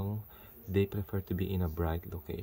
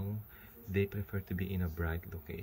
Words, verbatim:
They prefer to be in a bright location.